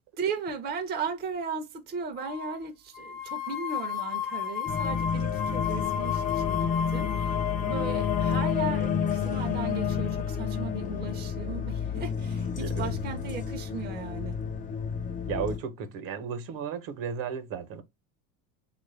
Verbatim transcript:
Değil mi? Bence Ankara yansıtıyor. Ben yani hiç, çok bilmiyorum Ankara'yı. Sadece bir iki kez resmi iş için gittim. Böyle her yer Kızılay'dan geçiyor. Çok saçma bir ulaşım. Hiç başkente yakışmıyor yani. Ya o çok kötü. Yani ulaşım olarak çok rezalet zaten.